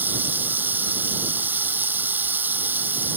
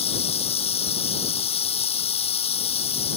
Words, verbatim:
(no speech)